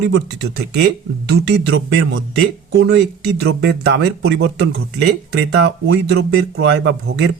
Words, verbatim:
পরিবর্তিত থেকে দুটি দ্রব্যের মধ্যে কোনো একটি দ্রব্যের দামের পরিবর্তন ঘটলে ক্রেতা ওই দ্রব্যের ক্রয় বা ভোগের